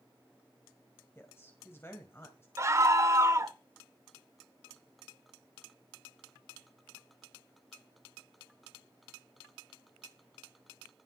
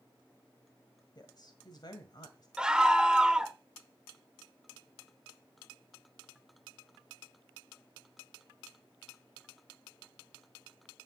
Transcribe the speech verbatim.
Yes, he's very nice.